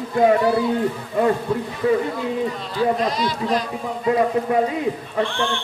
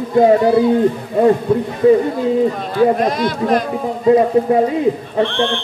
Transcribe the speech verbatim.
dari oh Bristo ini dia masih timang-timang bola kembali.